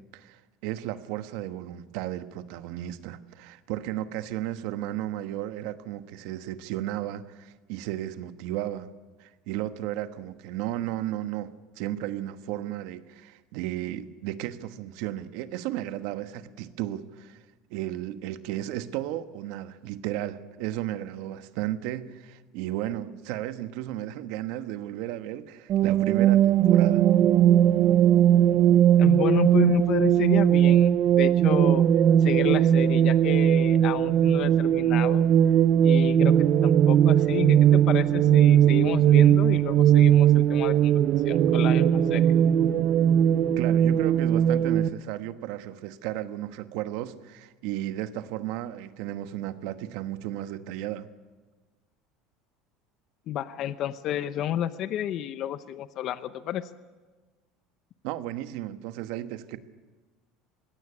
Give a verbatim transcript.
es la fuerza de voluntad del protagonista, porque en ocasiones su hermano mayor era como que se decepcionaba y se desmotivaba, y el otro era como que no, no, no, no, siempre hay una forma de, de, de que esto funcione. E- Eso me agradaba, esa actitud, el, el que es, es todo o nada, literal, eso me agradó bastante, y bueno, sabes, incluso me dan ganas de volver a ver la primera temporada. Bueno, pues me parecería bien, de hecho, seguir la serie, ya que aún no la he terminado y creo que tú tampoco, así que ¿qué te parece si seguimos viendo y luego seguimos el tema de conversación con la misma serie? Claro, yo creo que es bastante necesario para refrescar algunos recuerdos y de esta forma eh, tenemos una plática mucho más detallada. Va, entonces vemos la serie y luego seguimos hablando, ¿te parece? No, buenísimo, entonces ahí te escribo.